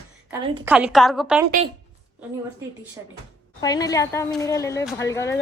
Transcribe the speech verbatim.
कारण की खाली कार्गो पॅन्ट आहे आणि वरती टी शर्ट आहे. फायनली आता आम्ही निघालेलो आहे भालगावला.